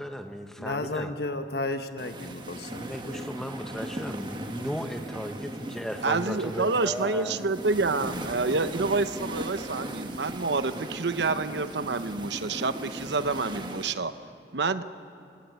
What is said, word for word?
نزن که تایش نگیری باسم بگوش کن. من متوجه شدم نوع تارگتی که ارفان داداش. من یه چیز بهت بگم، اینو وایسا وایسا امین. من معارفه کی رو گردن گرفتم؟ امیر موشا. شب به کی زدم؟ امیر موشا. من